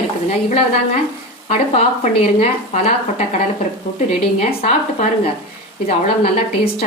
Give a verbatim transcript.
இருக்குதுங்க. இவ்வளவுதாங்க. அடுப்பு ஆஃப் பண்ணிருங்க. பலா கொட்டை கடலைப்பருப்பு போட்டு ரெடிங்க. சாப்பிட்டு பாருங்க. இது அவ்வளவு நல்லா டேஸ்டா